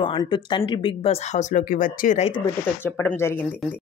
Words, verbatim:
అంటూ తండ్రి big boss హౌస్లోకి వచ్చి రైతు బిడ్డతో చెప్పడం జరిగింది.